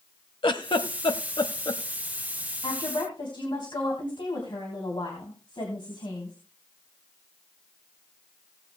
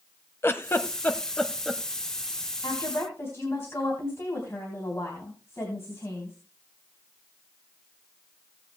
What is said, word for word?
After breakfast, you must go up and stay with her a little while, said Missus Haynes.